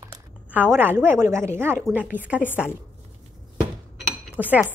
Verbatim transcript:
Ahora luego le voy a agregar una pizca de sal. O sea,